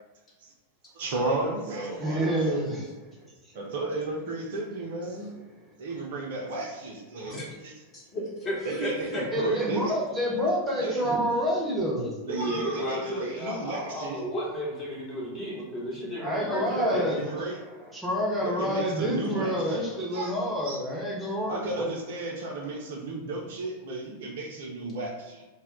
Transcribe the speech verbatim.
Charles. Yeah. I told you ain't no creativity, man. They even bring back whack shit. They brought, they brought back Charles already, though. They yeah, so I just like, I, I, I don't know what made them think they can do it again, because the shit they I ain't gonna lie. Charles got to ride his Disney World. That shit look hard. I ain't gonna lie. I can understand trying to make some new dope shit, but you can make some new whack shit.